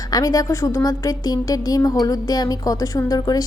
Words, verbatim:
আমি দেখো শুধুমাত্র তিনটে ডিম হলুদ দিয়ে আমি কত সুন্দর করে